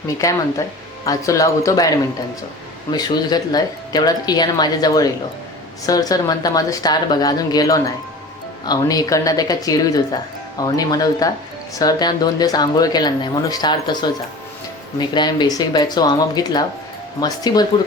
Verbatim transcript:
मी काय म्हणताय, आजचं लॉग होतं बॅडमिंटनचं. मी शूज घेतलं आहे, तेवढ्यात इयान माझ्याजवळ येलो. सर सर म्हणता माझं स्टार्ट बघा, अजून गेलो नाही. अवनी इकडनं ते का चिडवीत होता. अवनी म्हणत होता सर त्यानं दोन दिवस आंघोळ केला नाही म्हणून स्टार्ट तसंच आहे. मी इकडे आम्ही बेसिक बॅचचं वॉर्मअप घेतला, मस्ती भरपूर